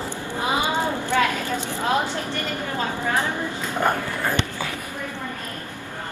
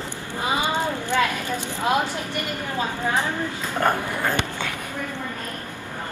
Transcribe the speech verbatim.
Alright, I got you all checked in if you want to walk around over here. Alright.